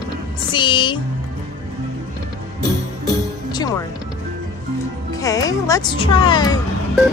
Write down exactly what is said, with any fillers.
C. Two more. Okay, let's try